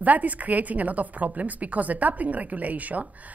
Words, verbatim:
That is creating a lot of problems because the Dublin regulation